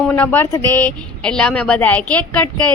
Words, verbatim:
નો birthday એટલે અમે બધાએ કેક કટ કરી